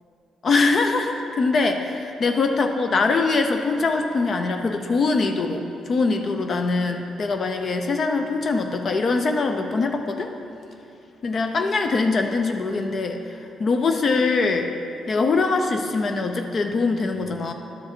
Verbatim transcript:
근데 내가 그렇다고 나를 위해서 통치하고 싶은 게 아니라 그래도 좋은 의도로, 좋은 의도로 나는 내가 만약에 세상을 통치하면 어떨까 이런 생각을 몇 번 해봤거든? 근데 내가 깜냥이 되는지 안 되는지 모르겠는데 로봇을 내가 활용할 수 있으면 어쨌든 도움이 되는 거잖아.